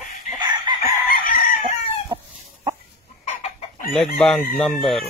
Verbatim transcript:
Leg band number